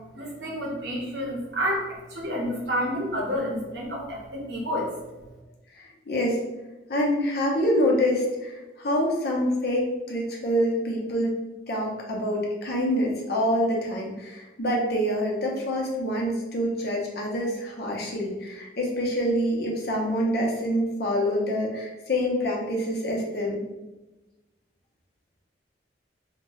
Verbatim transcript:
listening with patience, and actually understanding other instead of acting egoist. Yes, and have you noticed how some fake spiritual people talk about kindness all the time, but they are the first ones to judge others harshly, especially if someone doesn't follow the same practices as them?